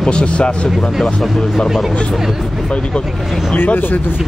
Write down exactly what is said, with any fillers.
possessasse durante l'assalto del Barbarossa. Un paio di cose.